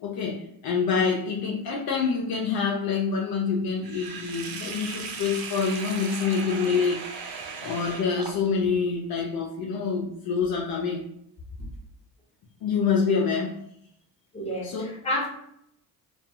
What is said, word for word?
Okay, and by eating at time you can have like one month you can eat this, then you should switch for you know mixing it with milk, or there are so many type of you know flows are coming, you must be aware. Yes. So